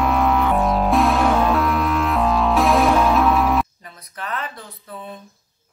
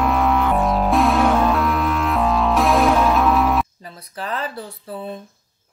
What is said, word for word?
नमस्कार दोस्तों,